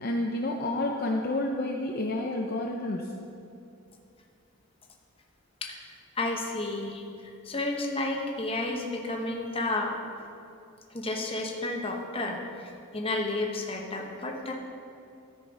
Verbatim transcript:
and you know all controlled by the A I algorithms. I see. So it's like A I is becoming the gestational doctor in a lab setup, but